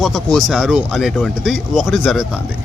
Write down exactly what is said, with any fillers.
కోత కోసారు అనేటువంటిది ఒకటి జరుగుతుంది.